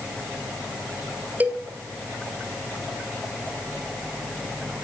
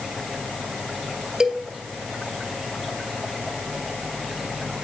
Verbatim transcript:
(no speech)